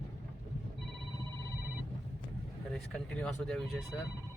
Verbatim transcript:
Race continue असू द्या विजय sir.